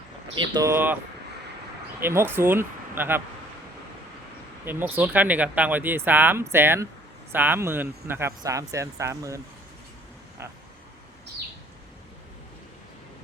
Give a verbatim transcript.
มีตัว เอ็ม หกสิบ นะครับ เอ็ม หกสิบ คันนี้ก็ตั้งไว้ที่สามแสนสามหมื่นนะครับ สามแสนสามหมื่น